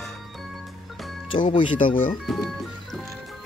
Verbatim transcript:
적어 보이시다고요?